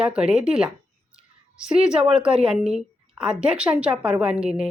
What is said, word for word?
त्याकडे दिला. श्री जवळकर यांनी अध्यक्षांच्या परवानगीने